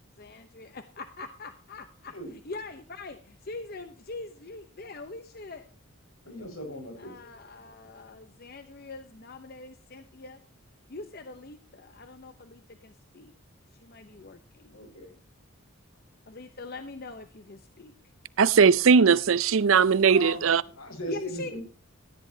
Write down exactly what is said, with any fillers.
Sandria. Yeah, right. She's in, she's, she, yeah, we should. Bring yourself on up here. Uh, Zandria's nominated. Cynthia. You said Aletha. I don't know if Aletha can speak. She might be working. Okay. Aletha, let me know if you can speak. I say Cena since she nominated. Uh, yeah, she,